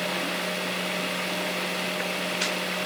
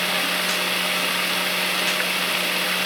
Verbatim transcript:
(no speech)